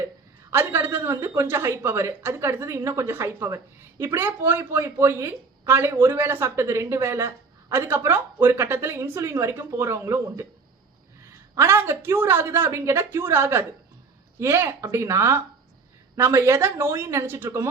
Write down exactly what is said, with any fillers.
அதுக்கு அடுத்தது வந்து கொஞ்சம் ஹை பவர், அதுக்கு அடுத்தது இன்னும் கொஞ்சம் ஹை பவர். இப்படியே போய் போய் போய் காலை ஒரு வேளை சாப்பிட்டது ரெண்டு வேளை, அதுக்கப்புறம் ஒரு கட்டத்தில் இன்சுலின் வரைக்கும் போறவங்களும் உண்டு. ஆனா அங்க கியூர் ஆகுதா அப்படின்னு கேட்டா கியூர் ஆகாது. ஏன் அப்படின்னா நம்ம எதை நோயின்னு நினைச்சிட்டு இருக்கோமோ